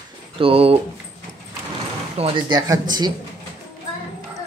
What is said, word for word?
তো তোমাদের দেখাচ্ছি